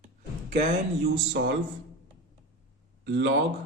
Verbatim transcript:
Can you solve log